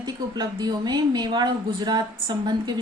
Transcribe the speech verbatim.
राजनीतिक उपलब्धियों में मेवाड़ और गुजरात संबंध के